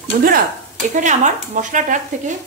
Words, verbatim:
বন্ধুরা এখানে আমার মশলাটার থেকে